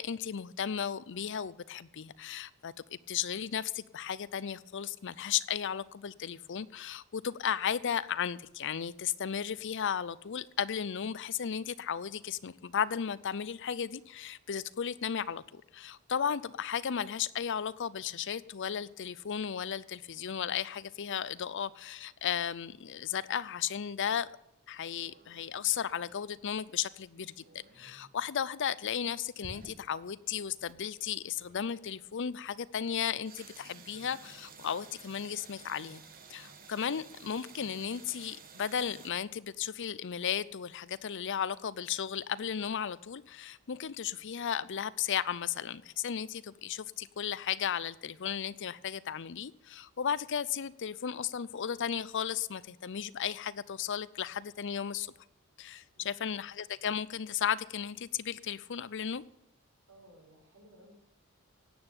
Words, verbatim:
أنتِ مهتمة بيها وبتحبيها، فتبقي بتشغلي نفسِك بحاجة تانية خالص ما لهاش أي علاقة بالتليفون، وتبقى عادة عندِك، يعني تستمري فيها على طول قبل النوم بحيث إن أنتِ تعودي جسمِك بعد ما تعملي الحاجة دي بتدخلي تنامي على طول. طبعًا تبقى حاجة ما لهاش أي علاقة بالشاشات ولا التليفون ولا التلفزيون ولا أي حاجة فيها إضاءة آمم زرقا، عشان ده هي هيأثّر على جودة نومِك بشكل كبير جدًا. واحدة، واحدة هتلاقي نفسِك إن أنتِ اتعودتِ واستبدلتِ استخدام التليفون بحاجة تانية أنتِ بتحبيها، وعودتِ كمان جسمِك عليها. وكمان ممكن إن أنتِ بدل ما أنتِ بتشوفي الإيميلات والحاجات اللي ليها علاقة بالشغل قبل النوم على طول، ممكن تشوفيها قبلها بساعة مثلًا، بحيث إن أنتِ تبقي شُفتِ كل حاجة على التليفون اللي أنتِ محتاجة تعمليه، وبعد كده تسيبي التليفون أصلًا في أوضة تانية خالص، ما تهتميش بأي حاجة توصلِك لحد تاني يوم الصبح. شايفة إن حاجة زي كده ممكن تساعدِك إن أنتِ تسيبي التليفون قبل النوم؟ آه، لأ حلو أوي.